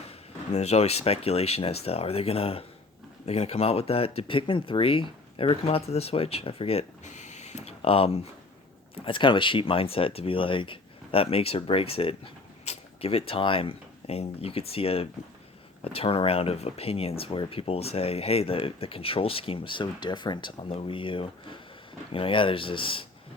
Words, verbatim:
And there's always speculation as to are they gonna they're gonna come out with that. Did Pikmin three ever come out to the Switch? I forget. Um, that's kind of a sheep mindset to be like that makes or breaks it. Give it time, and you could see a a turnaround of opinions where people will say, hey, the, the control scheme was so different on the Wii U. You know, yeah, there's this